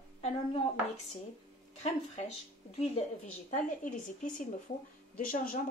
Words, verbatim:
un oignon mixé, crème fraîche, d'huile végétale et les épices. Il me faut de gingembre